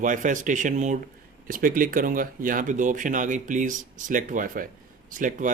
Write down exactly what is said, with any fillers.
Wifi station mode, इस पर click करूँगा। यहाँ पे दो ऑप्शन आ गई, प्लीज़ सिलेक्ट वाईफाई। सिलेक्ट